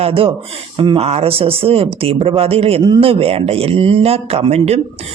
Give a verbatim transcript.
അതോ R S S തീവ്രവാദികൾ എന്ന് വേണ്ട എല്ലാ കമൻറ്റും